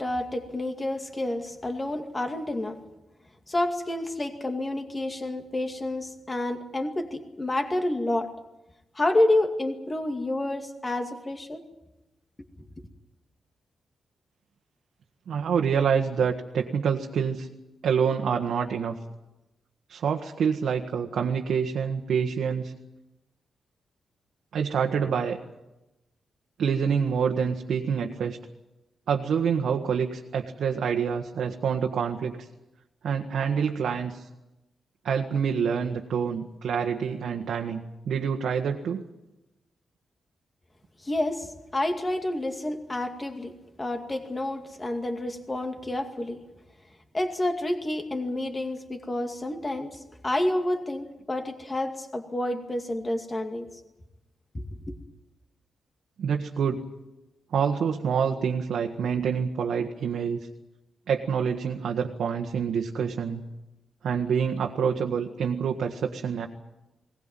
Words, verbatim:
uh, technical skills alone aren't enough. Soft skills like communication, patience, and empathy matter a lot. How did you improve yours as a fresher? I have realized that technical skills alone are not enough. Soft skills like uh, communication, patience, I started by listening more than speaking at first, observing how colleagues express ideas, respond to conflicts, and handle clients helped me learn the tone, clarity, and timing. Did you try that too? Yes, I try to listen actively, uh, take notes, and then respond carefully. It's uh, tricky in meetings because sometimes I overthink, but it helps avoid misunderstandings. That's good. Also, small things like maintaining polite emails, acknowledging other points in discussion, and being approachable improve perception.